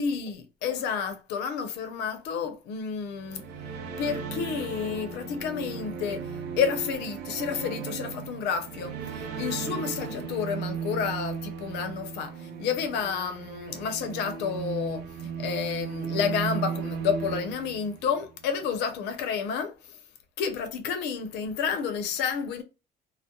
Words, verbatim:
Sì, esatto, l'hanno fermato mm, perché praticamente era ferito, si era ferito, si era fatto un graffio. Il suo massaggiatore, ma ancora tipo un anno fa, gli aveva mm, massaggiato ehm, la gamba come dopo l'allenamento e aveva usato una crema che praticamente entrando nel sangue